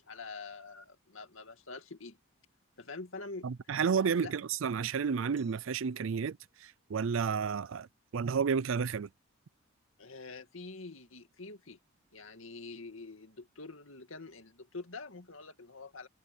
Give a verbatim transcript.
على ما, ما بشتغلش بايدي. فاهم؟ فانا طب هل هو بيعمل لا. كده اصلا عشان المعامل ما فيهاش امكانيات، ولا ولا هو بيعمل كده رخامه؟ آه، في في وفي يعني الدكتور اللي كان الدكتور ده ممكن اقول لك ان هو فعلا